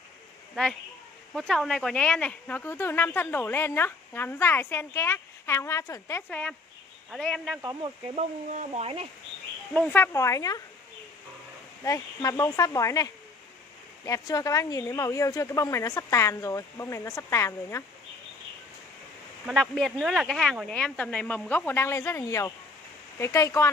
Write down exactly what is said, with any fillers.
Đây, một chậu này của nhà em này, nó cứ từ năm thân đổ lên nhá, ngắn dài xen kẽ, hàng hoa chuẩn Tết cho em. Ở đây em đang có một cái bông bói này, bông pháp bói nhá. Đây, mặt bông pháp bói này. Đẹp chưa, các bác nhìn thấy màu yêu chưa? Cái bông này nó sắp tàn rồi, bông này nó sắp tàn rồi nhá. Mà đặc biệt nữa là cái hàng của nhà em tầm này mầm gốc nó đang lên rất là nhiều. Cái cây con